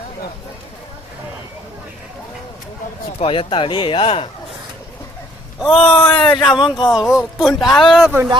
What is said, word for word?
chỉ bỏ cho tờ đi á. Ôi ra mong cổ bún đá bún đá.